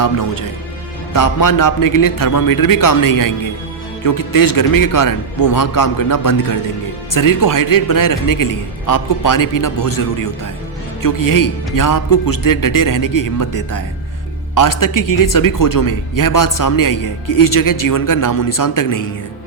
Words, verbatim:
खराब ना हो जाए। तापमान नापने के लिए थर्मामीटर भी काम नहीं आएंगे, क्योंकि तेज गर्मी के कारण वो वहाँ काम करना बंद कर देंगे। शरीर को हाइड्रेट बनाए रखने के लिए आपको पानी पीना बहुत जरूरी होता है, क्योंकि यही यहाँ आपको कुछ देर डटे रहने की हिम्मत देता है। आज तक की की गई सभी खोजों में यह बात सामने आई है कि इस जगह जीवन का नामो निशान तक नहीं है।